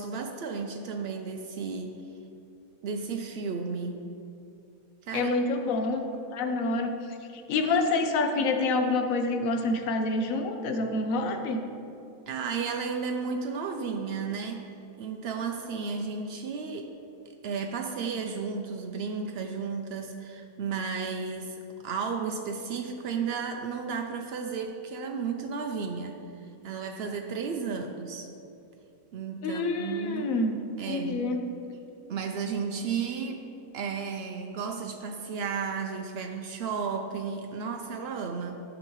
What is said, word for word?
bastante também desse, desse filme. É Cara, muito bom, adoro. E você e sua filha têm alguma coisa que gostam de fazer juntas? Algum hobby? ah, e ela ainda é muito novinha, né? Então, assim, a gente é, passeia juntos, brinca juntas, mas algo específico ainda não dá para fazer porque ela é muito novinha. Ela vai fazer três anos. Então, Hum, é. entendi. Mas a gente é, gosta de passear, a gente vai no shopping. Nossa, ela ama.